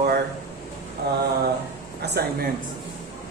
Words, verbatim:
or uh, assignments.